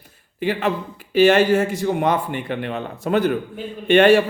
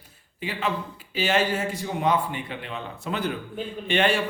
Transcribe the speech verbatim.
लेकिन अब एआई जो है किसी को माफ़ नहीं करने वाला, समझ रहे हो। एआई